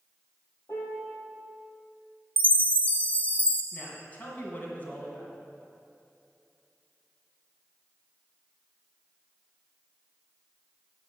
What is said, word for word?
Now, tell me what it was all about.